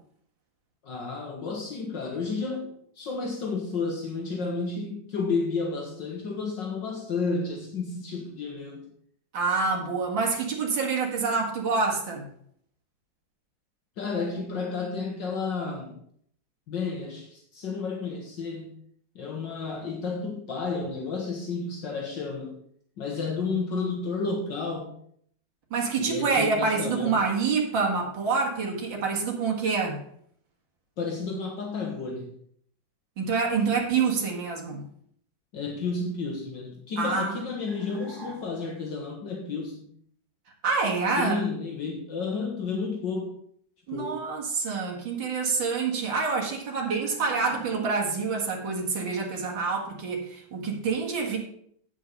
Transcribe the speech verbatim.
Ah, eu gosto sim, cara. Hoje em dia eu não sou mais tão fã assim. Antigamente, que eu bebia bastante, eu gostava bastante, assim, desse tipo de evento. Ah, boa. Mas que tipo de cerveja artesanal que tu gosta? Cara, aqui pra cá tem aquela. Bem, acho que você não vai conhecer. É uma Itatupaia, um negócio assim que os caras chamam. Mas é de um produtor local. Mas que E tipo é? Ele aqui em é parecido com Cascavel, uma I P A, uma Porter? O que? É parecido com o quê? parecido com a Patagônia. Então é, então é Pilsen mesmo. É Pilsen, Pilsen mesmo. Que aqui Ah, na minha região não costumam fazer artesanal, não é Pilsen. ah Você é? nem, nem vê. Aham, tu vê muito pouco. Tipo, Nossa, que interessante. Ah, eu achei que estava bem espalhado pelo Brasil essa coisa de cerveja artesanal, porque o que tem de, evi-